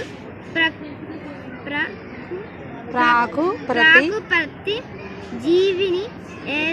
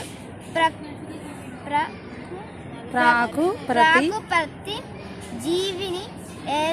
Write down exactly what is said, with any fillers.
ప్రాకు ప్రతి జీవిని